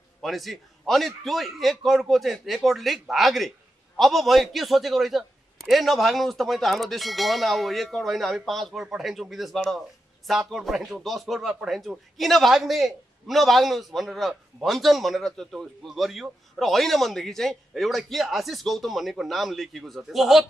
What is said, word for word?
भनेपछि अनि त्यो एक करोडको चाहिँ एक करोड लिग भाग्रे। अब मैले के सोचेको रहेछ, ए नभाग्नुहोस् तपाईँ त हाम्रो देशको गहना हो, एक करोड होइन हामी पाँच करोड पठाइन्छौँ विदेशबाट, सात करोड पठाइन्छौँ, दस करोडबाट पठाइन्छौँ, किन भाग्ने, नभाग्नुहोस् भनेर भन्छन् भनेर त्यो गरियो। र होइन भनेदेखि चाहिँ एउटा के आशिष गौतम भन्नेको नाम लेखिएको छ।